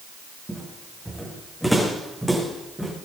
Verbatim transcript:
(no speech)